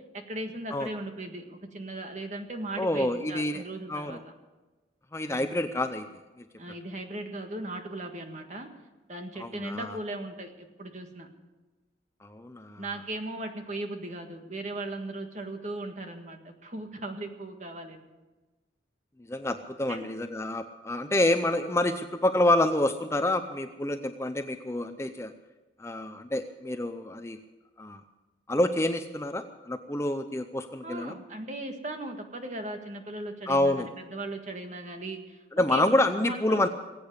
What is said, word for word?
ఎక్కడేసింది అక్కడే ఓకే. ఉండిపోయిద్ది. ఒక చిన్నగా లేదంటే ఓహ్! మాడిపోయిద్ది చా ఇది కొన్ని రోజుల అవును. తర్వాత. ఆహా! ఇది హైబ్రిడ్ కాదయితే మీరు ఆ! ఇది చెప్పినట్టు. హైబ్రిడ్ కాదు. నాటు గులాబీ అన్నమాట. దాని చెట్టు అవునా? నిండా పూలే ఉంటాయి ఎప్పుడు చూసినా. అవునా? నాకేమో వాటిని కొయ్యబుద్ధి గాదు. వేరే వాళ్ళందరూ వచ్చి అడుగుతూ ఉంటారనమాట. పువ్వు కావాలి, పువ్వు కావాలని. నిజంగా అద్భుతం అండి. అంటే నిజంగా. ఆహ్, అంటే మన మరి చుట్టుపక్కల వాళ్ళందరూ వస్తుంటారా? మీ పూలను తెంపుకో అంటే మీకు అంటే చ ఆహ్, అంటే మీరు అది ఆహ్, అలో చేయనిస్తున్నారా? అలా పూలు తి ఆ! కోసుకొనికెళ్ళడం? అంటే ఇస్తాను తప్పదు గదా! చిన్న పిల్లలొచ్చి అడిగినా అవును. గానీ, పెద్దవాళ్ళొచ్చి అడిగినా గానీ, అంటే మనం గూడా ఒకేసారి అన్ని పూలు కాదు. మన